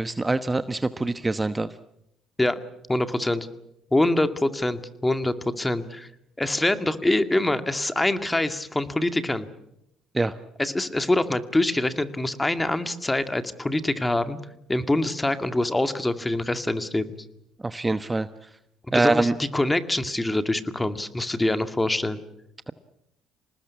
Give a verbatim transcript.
gewissen Alter nicht mehr Politiker sein darf. Ja, hundert Prozent. hundert Prozent. hundert Prozent. Es werden doch eh immer, es ist ein Kreis von Politikern. Ja. Es ist, es wurde auch mal durchgerechnet, du musst eine Amtszeit als Politiker haben im Bundestag und du hast ausgesorgt für den Rest deines Lebens. Auf jeden Fall. Und besonders ähm, die Connections, die du dadurch bekommst, musst du dir ja noch vorstellen.